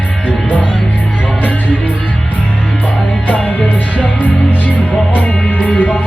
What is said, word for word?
有爱跨出，白白的相信往未来。